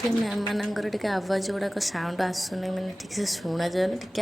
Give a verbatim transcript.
ମ୍ୟାମ୍ମାନଙ୍କର ଟିକେ ଆବାଜ ଗୁଡ଼ାକ ସାଉଣ୍ଡ ଆସୁନି, ମାନେ ଠିକ୍ ସେ ଶୁଣାଯାଉନି ଟିକେ